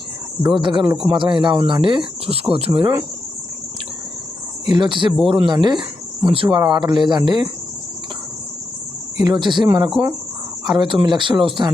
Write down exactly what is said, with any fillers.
Door దగ్గర look మాత్రం ఇలా ఉందండి, చూసుకోవచ్చు మీరు. ఇల్లు వచ్చేసి బోర్ ఉందండి, మున్సిపల్ వాటర్ లేదండి. ఇల్లు వచ్చేసి మనకు అరవై తొమ్మిది లక్షలు వస్తాయండి.